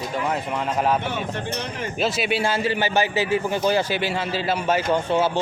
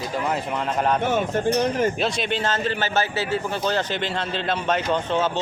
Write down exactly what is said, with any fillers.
Dito mga sa mga nakalatag dito. Yun seven hundred may bike day dito kuya, seven hundred lang bike ko. So